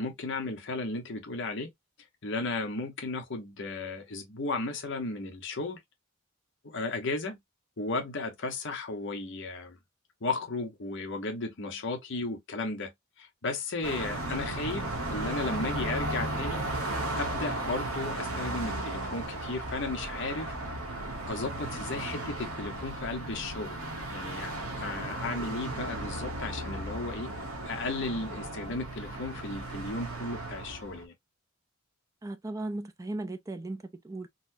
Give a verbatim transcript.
ممكن أعمل فعلًا اللي أنتِ بتقولي عليه، اللي أنا ممكن آخُد آه، أسبوع مثلًا من الشغل أ أجازة، وأبدأ أتفسّح وي وأخرج و وأجدد نشاطي والكلام ده. بس أنا خايف إن أنا لمّا آجي أرجع تاني أبدأ برضه أستخدم التليفون كتير، فأنا مش عارف أضبّط إزاي حتّة التليفون في قلب الشغل، يعني أ أعمل إيه بقى بالضبط عشان اللي هو إيه، أقلل استخدام التليفون في ال في اليوم كلّه بتاع الشغل يعني. أنا طبعًا متفهمة جدًا اللي أنت بتقوله،